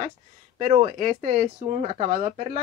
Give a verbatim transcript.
Pero este es un acabado aperlado.